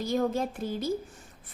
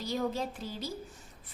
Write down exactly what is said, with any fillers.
ये हो गया थ्री डी।